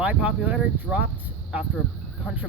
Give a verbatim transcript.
My populator dropped after a bunch of